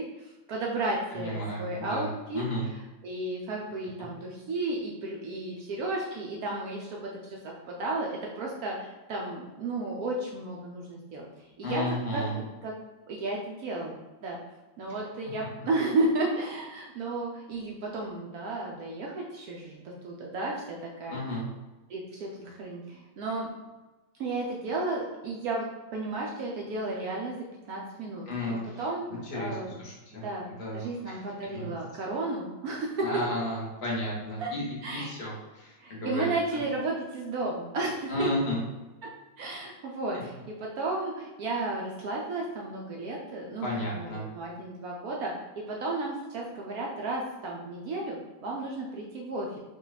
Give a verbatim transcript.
подобрать, э, Понимаю, свой да. аутфит, Мгм. и как бы и там духи, и пр и сережки, и там, и чтобы это все совпадало, это просто там, ну, очень много нужно сделать. И я как как Мгм. как я это делала, да. Но вот я но и потом, да, доехать еще же до туда, да, вся такая, Мгм. и все это хранить. Но я это делала, и я вот понимаю, что я это делала реально за пятнадцать минут. Но М. потом, Интересно, э, слушайте. да, Да, жизнь нам подарила пятнадцать. корону, А, понятно. И и и всё, как и мы говорится. начали работать из дома. Мгм. Вот. И потом я расслабилась там много лет, э, ну, там, Понятно. наверно, один-два года. И потом нам сейчас говорят: раз там в неделю вам нужно прийти в офис.